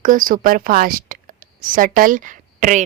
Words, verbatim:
superfast shuttle train